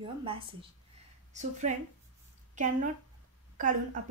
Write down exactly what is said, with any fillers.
your message. So friend, cannot কারণ